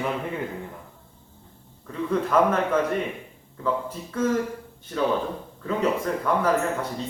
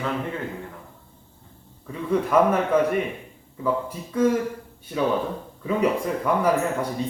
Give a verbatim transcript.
하면 해결이 됩니다. 그리고 그 다음날까지 막 뒤끝이라고 하죠? 그런 게 없어요. 다음날이면 다시 리셋